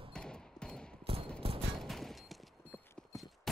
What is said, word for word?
(no speech)